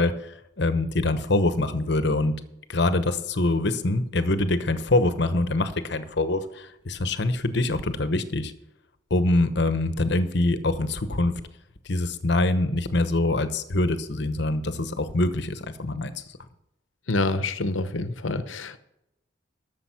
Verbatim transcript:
ähm, dir da 'n Vorwurf machen würde. Und gerade das zu wissen, er würde dir keinen Vorwurf machen und er macht dir keinen Vorwurf, ist wahrscheinlich für dich auch total wichtig, um ähm, dann irgendwie auch in Zukunft dieses Nein nicht mehr so als Hürde zu sehen, sondern dass es auch möglich ist, einfach mal Nein zu sagen. Ja, stimmt auf jeden Fall.